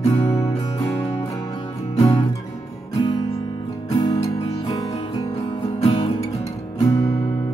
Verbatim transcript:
(no speech)